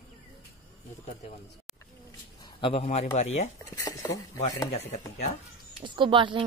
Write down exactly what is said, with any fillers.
ये तो कर दे वाला। अब हमारी बारी है, इसको वाटरिंग कैसे करते हैं? क्या इसको वाटरिंग